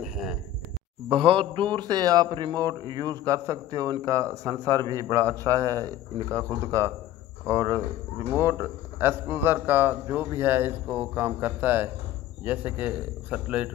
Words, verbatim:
हैं। बहुत दूर से आप रिमोट यूज़ कर सकते हो। इनका सेंसर भी बड़ा अच्छा है इनका खुद का, और रिमोट एक्सपोजर का जो भी है इसको काम करता है, जैसे कि सैटेलाइट